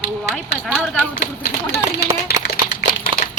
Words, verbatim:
அவங்க வாய்ப்பை கணவர் காமத்து கொடுத்துருக்கீங்க.